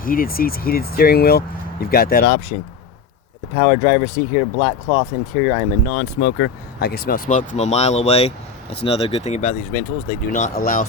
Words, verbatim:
Heated seats, heated steering wheel, you've got that option. The power driver's seat here, black cloth interior. I am a non-smoker. I can smell smoke from a mile away. That's another good thing about these rentals. They do not allow